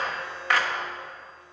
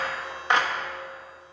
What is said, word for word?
(no speech)